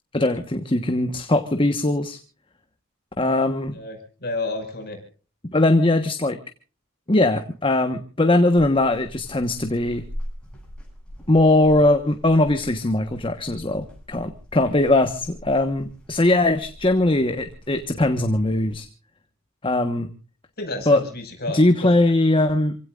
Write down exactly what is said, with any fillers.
I don't think you can top the Beatles. Um, No, they are iconic. But then, yeah, just like, yeah. Um, but then other than that, it just tends to be more. Um, oh, and obviously some Michael Jackson as well. Can't can't beat that. Um, so yeah, generally it it depends on the mood. Um, I think that sums but music do up, you doesn't it? play? Um,